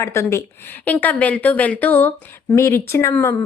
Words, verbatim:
పడుతుంది. ఇంకా వెళ్తూ వెళ్తూ మీరిచ్చిన